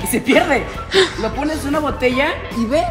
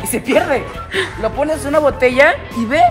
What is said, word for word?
y se pierde. Lo pones en una botella y ve.